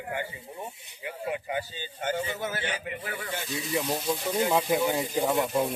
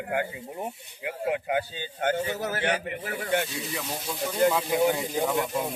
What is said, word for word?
છ્યાસી બોલો એકસો છ્યાસી છ્યાસી